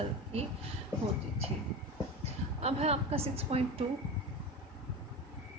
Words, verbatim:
की होती थी। अब है आपका सिक्स पॉइंट टू